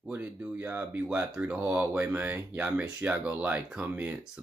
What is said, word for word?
What it do, y'all? Be Wide three the hard way, man. Y'all make sure y'all go like, comment, subscribe.